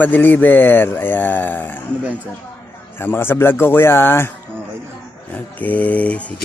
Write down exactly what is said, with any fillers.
Pa-deliver. Ayan. Ano ba yan, sir? Sama ka sa vlog ko, kuya. Okay. Okay, sige.